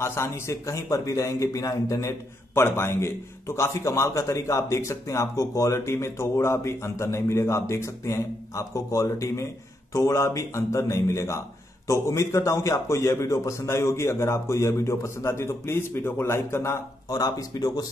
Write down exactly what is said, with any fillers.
आसानी से कहीं पर भी रहेंगे बिना इंटरनेट पढ़ पाएंगे। तो काफी कमाल का तरीका आप देख सकते हैं। आपको क्वालिटी में थोड़ा भी अंतर नहीं मिलेगा। आप देख सकते हैं आपको क्वालिटी में थोड़ा भी अंतर नहीं मिलेगा। तो उम्मीद करता हूं कि आपको यह वीडियो पसंद आई होगी। अगर आपको यह वीडियो पसंद आती है तो प्लीज वीडियो को लाइक करना और आप इस वीडियो को